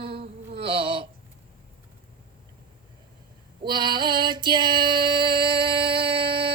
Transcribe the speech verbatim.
ว่าเจอ